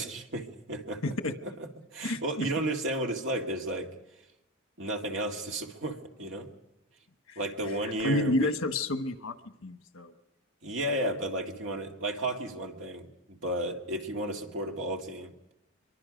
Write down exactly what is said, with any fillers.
Well, you don't understand what it's like. There's like nothing else to support, you know? Like the one I mean, year you guys we, have so many hockey teams, though. yeah, yeah, but like if you want to, like hockey's one thing, but if you want to support a ball team,